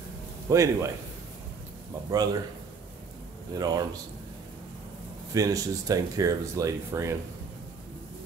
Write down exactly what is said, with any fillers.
Well, anyway, my brother in arms finishes taking care of his lady friend.